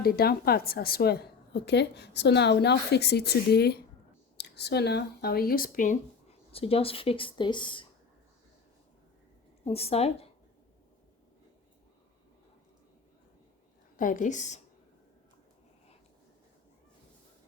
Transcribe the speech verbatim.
the down parts as well. Okay, so now I will now fix it to the so now I will use pin to just fix this inside like this.